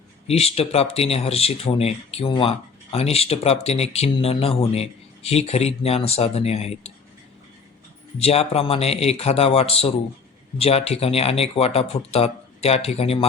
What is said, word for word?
इष्टप्राप्तीने हर्षित होणे किंवा अनिष्टप्राप्तीने खिन्न न होणे ही खरी ज्ञानसाधने आहेत. ज्याप्रमाणे एखादा वाटसरू ज्या ठिकाणी अनेक वाटा फुटतात त्या ठिकाणी